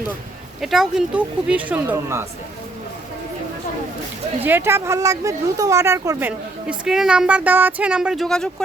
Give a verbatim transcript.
এটাও কিন্তু খুবই সুন্দর, যেটা ভালো লাগবে দ্রুত অর্ডার করবেন। স্ক্রিনে নাম্বার দেওয়া আছে, নাম্বারে যোগাযোগ